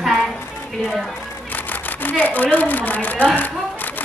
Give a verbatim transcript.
잘 그려요. 근데 어려운 거 말고요.